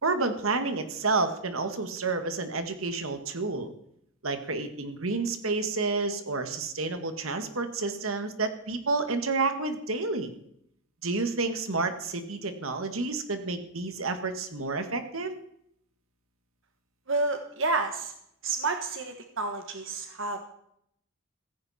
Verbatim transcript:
Urban planning itself can also serve as an educational tool, like creating green spaces or sustainable transport systems that people interact with daily. Do you think smart city technologies could make these efforts more effective? Well, yes, smart city technologies have